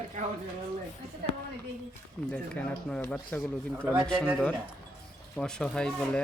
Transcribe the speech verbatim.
দেখেন আপনারা বাচ্চাগুলো কিন্তু অনেক সুন্দর, অসহায় বলে